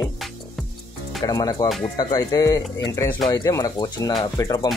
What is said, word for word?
ఇక్కడ మనకు ఆ గుట్టకు అయితే ఎంట్రన్స్ లో అయితే మనకు చిన్న పెట్రోల్ పంప్